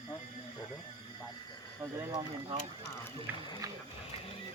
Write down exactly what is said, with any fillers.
เราจะได้มองเห็นเขา